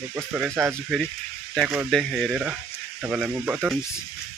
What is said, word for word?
कस्तो रहेछ आज फेरि त्यहाँको देख हेरेर तपाईँलाई म बताउँछु।